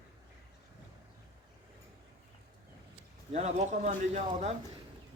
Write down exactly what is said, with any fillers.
Yana boqaman degan odam